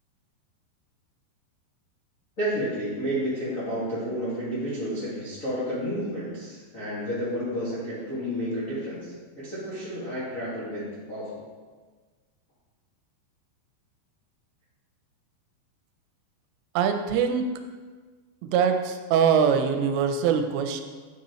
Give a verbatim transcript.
Definitely, it made me think about the role of individuals in historical movements and whether one person can truly make a difference. It's a question I grapple with often. I think that's a universal question.